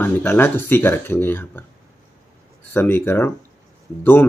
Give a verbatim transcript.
निकालना है तो सी का रखेंगे यहाँ पर। समीकरण दो